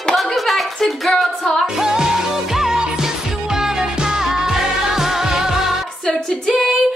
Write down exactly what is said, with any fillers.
Welcome back to Girl Talk. Oh, girls just wanna have. So today